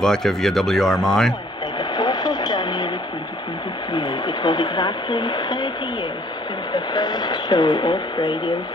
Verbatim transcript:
Latvia W R M I. The fourth of January twenty twenty-three. It was exactly thirty years since the first show of radio